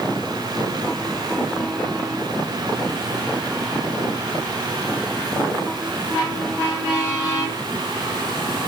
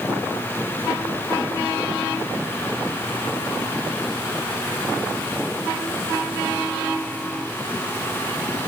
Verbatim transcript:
(no speech)